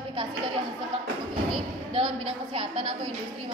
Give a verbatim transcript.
aplikasi dari hasil praktek uji dalam bidang kesehatan atau industri